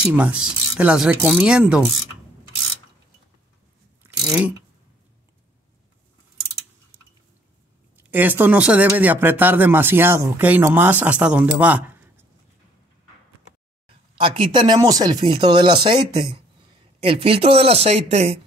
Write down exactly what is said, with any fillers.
Te las recomiendo. Okay. Esto no se debe de apretar demasiado, ok, nomás hasta donde va. Aquí tenemos el filtro del aceite. El filtro del aceite